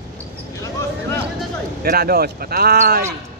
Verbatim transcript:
Tira dos, patay.